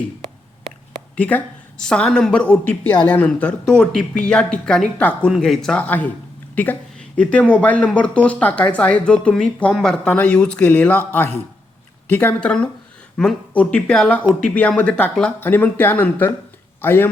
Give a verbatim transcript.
ठीक आहे. सहा नंबर ओ टी पी आल्यानंतर तो ओ टी पी या ठिकाणी टाकून घ्यायचा आहे. ठीक आहे. इथे मोबाईल नंबर तोच टाकायचा आहे जो तुम्ही फॉर्म भरताना यूज केलेला आहे. ठीक आहे मित्रांनो. मग ओ टी पी आला, ओ टी पी यामध्ये टाकला आणि मग त्यानंतर आय एम